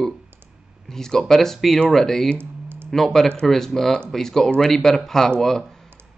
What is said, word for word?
He's got better speed already, not better charisma, but he's got already better power.